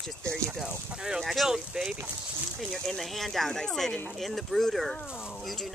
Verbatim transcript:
Just there you go. And it'll and actually, kill babies. In, your, in the handout, I said in, in the brooder, you do